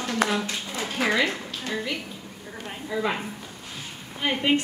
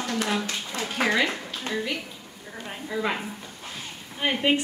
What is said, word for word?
from uh, Karen Irving. Irvine. Irvine. Hi, thanks.